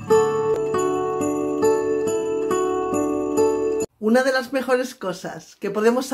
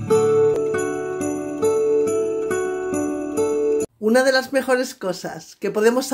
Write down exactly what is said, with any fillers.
Una de las mejores cosas que podemos